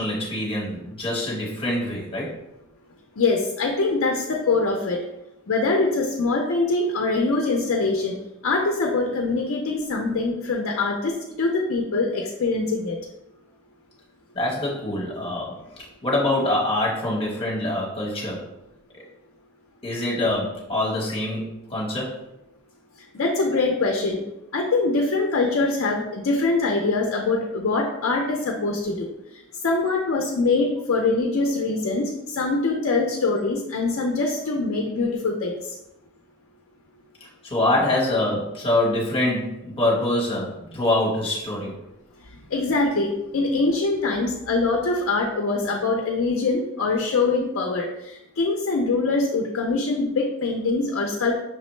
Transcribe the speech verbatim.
experience just a different way, right? Yes, I think that's the core of it. Whether it's a small painting or a huge installation, art is about communicating something from the artist to the people experiencing it. That's the cool. Uh, what about uh, art from different uh, culture? Is it uh, all the same concept? That's a great question. I think different cultures have different ideas about what art is supposed to do. Some art was made for religious reasons, some to tell stories, and some just to make beautiful things. So art has a served different purpose uh, throughout the story. Exactly. In ancient times, a lot of art was about religion or showing power. Kings and rulers would commission big paintings or sculptures